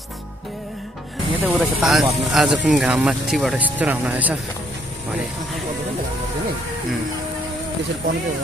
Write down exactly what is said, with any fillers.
आज पनि घाम माथिबाट यस्तो राम्रो आएछ।